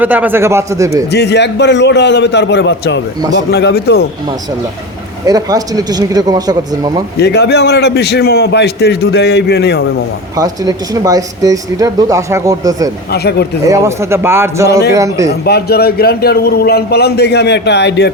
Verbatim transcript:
তারপর থেকে বাচ্চা দেবে। জি জি একবারে লোড হয়ে যাবে তারপরে বাচ্চা হবে। বকনা গাবি তো মাশাআল্লাহ। এটা ফার্স্ট ইলেকট্রিশিয়ান কিরকম আশা করতেছেন মামা? এই গাবি আমার একটা বিশেষ মামা বাইশ তেইশ দুধ এই বিয়ানেই হবে মামা। ফার্স্ট ইলেকট্রিশিয়ান বাইশ তেইশ লিটার দুধ আশা করতেছেন? আশা করতেছেন। এই অবস্থাতে বার জরাও গ্যারান্টি? বার জরাও গ্যারান্টি। আর ওর উলান পালান দেখে আমি একটা আইডিয়া